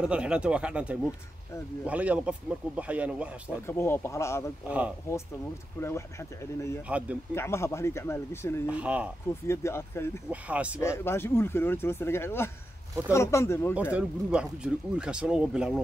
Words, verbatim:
هذا حدث واحد أنت موقت وحلقة وقفت مركو بحيان وحش ركبوها بحلا أذق هوست موقت كلها واحد حتى علينا حد قعمها بحلي قعمها لقيشنا كوفي يدي أتكيد وحاسب باش يقول كده وأنت بس رجع قرب تندم قلت أنا جروب واحد كجري يقول كسرنا وبلعنا